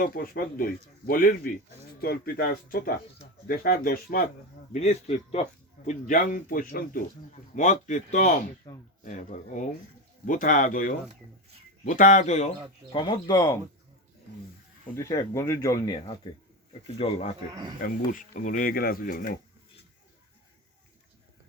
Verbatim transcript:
পশমদ্দই বলির্বি স্থলপিতাস্ততা দেখা দশমাত বিনিস্তৃত্ব পূজ্যাং পশ্যন্তু মৎকৃতম ওম বুথাদয় বুথাদয় কমদ্দম ওদিকে এক গঞ্জুর জল নিয়ে হাতে একটু জল হাতে এমগুস এখানে আছে জল নেও